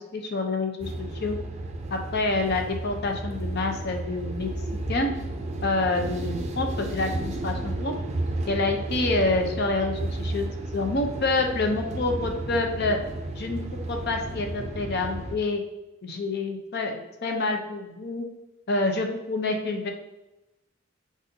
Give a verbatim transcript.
sur les réseaux sociaux après la déportation de masse de Mexicains euh, contre l'administration Trump. Elle a été euh, sur les réseaux sociaux disant mon peuple, mon pauvre peuple, je ne comprends pas ce qui est en train d'arriver, j'ai très, très mal pour vous, euh, je vous promets que je vais